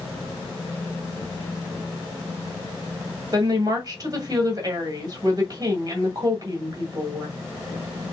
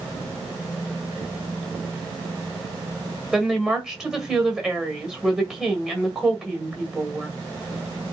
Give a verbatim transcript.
Then they marched to the field of Ares, where the king and the Colchian people were.